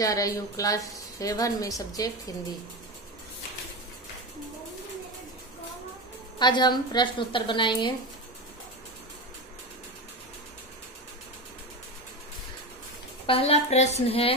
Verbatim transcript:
जा रही हूँ क्लास सेवन में, सब्जेक्ट हिंदी। आज हम प्रश्न उत्तर बनाएंगे। पहला प्रश्न है,